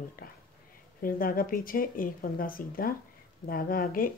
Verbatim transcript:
उल्टा, फिर धागा पीछे, एक फंदा सीधा, धागा आगे,